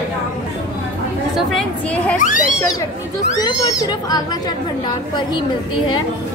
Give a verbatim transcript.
So friends, ये है special चटनी जो सिर्फ और सिर्फ आगरा चाट भंडार पर ही मिलती है।